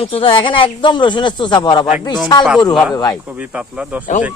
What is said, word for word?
চোষা এখানে একদম রসুনের চোষা বরাবর বিশাল গরু হবে ভাই, খুবই পাতলা। দর্শক